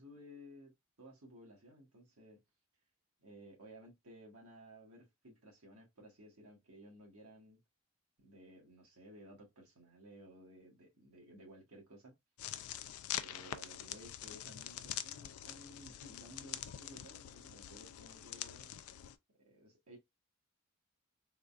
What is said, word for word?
sube toda su población, entonces eh, obviamente van a haber filtraciones, por así decir, aunque ellos no quieran, de, no sé, de datos personales o de, de, de, de cualquier cosa. Eh, lo que voy es que esas mismas personas están dando el paso de todo, o sea, todos como que, eh, es-